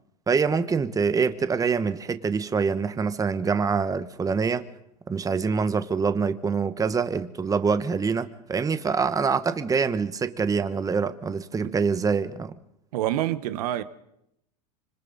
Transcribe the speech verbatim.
فهي ممكن ت... ايه بتبقى جاية من الحتة دي شوية، ان احنا مثلا الجامعة الفلانية مش عايزين منظر طلابنا يكونوا كذا، الطلاب واجهة لينا، فاهمني؟ فانا اعتقد جاية من السكة دي يعني، ولا ايه رأيك؟ ولا تفتكر جاية ازاي أو... هو ممكن اه